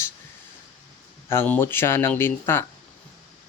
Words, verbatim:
ang mutya ng linta.